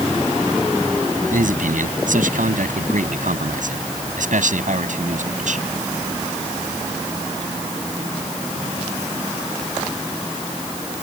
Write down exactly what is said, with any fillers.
In his opinion, such conduct would greatly compromise him, especially if I were to lose much.